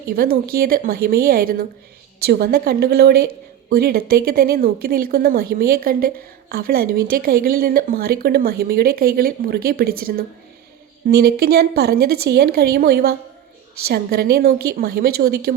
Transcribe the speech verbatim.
ഇവ നോക്കിയത് മഹിമയെയായിരുന്നു. ചുവന്ന കണ്ണുകളോടെ ഒരിടത്തേക്ക് തന്നെ നോക്കി നിൽക്കുന്ന മഹിമയെ കണ്ട് അവൾ അനുവിൻ്റെ കൈകളിൽ നിന്ന് മാറിക്കൊണ്ട് മഹിമയുടെ കൈകളിൽ മുറുകെ പിടിച്ചിരുന്നു. നിനക്ക് ഞാൻ പറഞ്ഞത് ചെയ്യാൻ കഴിയുമോ ഇവ? ശങ്കരനെ നോക്കി മഹിമ ചോദിക്കും